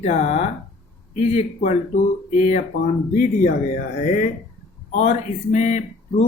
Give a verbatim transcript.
theta is equal to A upon B दिया गया है और इसमें प्रूफ